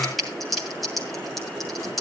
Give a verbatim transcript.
(no speech)